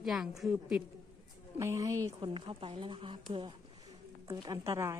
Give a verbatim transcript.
อย่างคือปิดไม่ให้คนเข้าไปแล้วนะคะเพื่อเกิดอันตราย